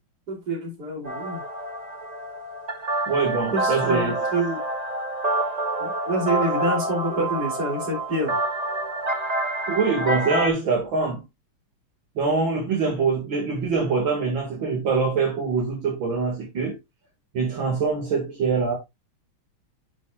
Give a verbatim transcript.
Ouais, bon, ça c'est. Là, c'est une évidence qu'on ne peut pas te laisser avec cette pierre. Oui, bon, c'est un risque à prendre. Donc, le plus, impo... le plus important maintenant, ce que je peux alors faire pour résoudre ce problème-là, c'est que je transforme cette pierre-là